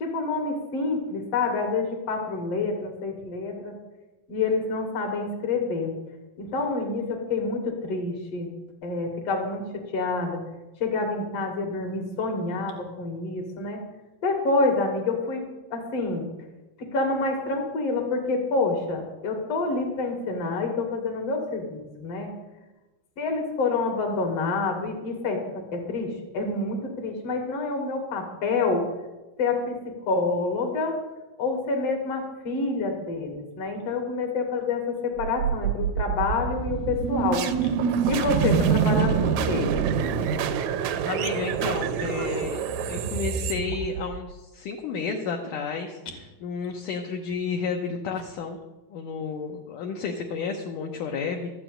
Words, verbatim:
tipo nome simples, sabe? Às vezes de quatro letras, seis letras, e eles não sabem escrever. Então, no início, eu fiquei muito triste, é, ficava muito chateada, chegava em casa e ia dormir, sonhava com isso, né? Depois, amiga, eu fui, assim, ficando mais tranquila, porque, poxa, eu tô ali para ensinar e tô fazendo o meu serviço, né? Se eles foram abandonados, isso é, é triste? É muito triste, mas não é o meu papel ser a psicóloga ou ser mesmo a filha deles, né? Então eu comecei a fazer essa separação entre o trabalho e o pessoal. E você, está trabalhando com o quê? Amiga, então, eu comecei há uns cinco meses atrás num centro de reabilitação. No, eu não sei se você conhece o Monte Oreb.